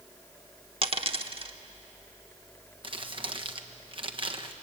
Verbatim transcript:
(no speech)